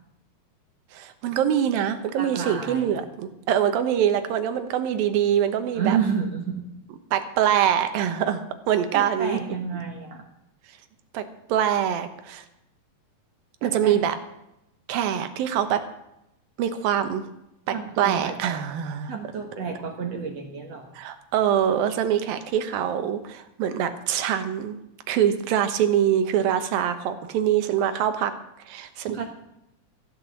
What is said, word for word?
มันก็มีนะ มันก็มีสิ่งหลากหลาย ที่เหมือน เออ มันก็มี แล้วก็มันก็ มันก็มีดี ๆ มันก็มีแบบ แปลก ๆ เหมือนกัน แปลก ๆ ยังไงอะ? แปลก ๆ มันจะแปลก ๆ มีแบบแขกที่เขาแบบมีความแทำปตัวแปลก ๆ ทำตัวแปลกกว่าคนอื่น อย่างเงี้ยเหรอ? เออ จะมีแขกที่เขาเหมือนแบบ "ฉันคือราชินี คือราชาของที่นี่ ฉันมาเข้าพัก ฉัน" พัด